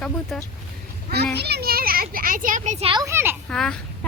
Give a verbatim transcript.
કબૂતર અને આજે આપણે જાવ હે ને હા